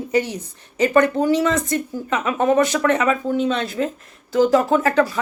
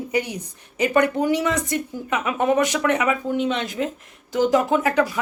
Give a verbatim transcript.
এরিস, এরপরে পূর্ণিমা আসছে, অমাবস্যা পরে আবার পূর্ণিমা আসবে, তো তখন একটা